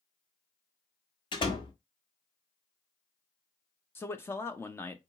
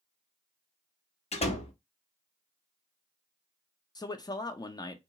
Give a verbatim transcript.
So it fell out one night